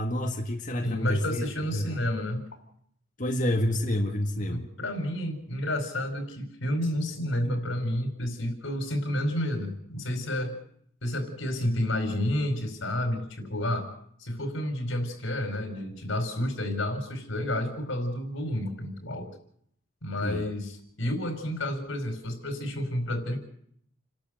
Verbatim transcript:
nossa, o que que será que vai Mas tu acontecer? assistiu no cinema, né? Pois é, eu vi no cinema, eu vi no cinema. Pra mim, engraçado que filme no cinema, pra mim, em específico, eu sinto menos medo. Não sei se é, não sei se é porque, assim, tem mais gente, sabe? Tipo, ah, se for filme de jumpscare, né, de te dar susto, aí dá um susto legal por causa do volume, que é muito alto. Sim. Mas eu aqui em casa, por exemplo, se fosse pra assistir um filme pra ter